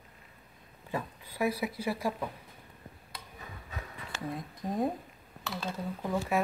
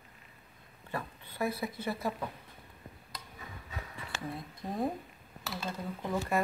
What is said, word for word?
Pronto, só isso aqui já tá bom. Assim aqui, agora eu vou colocar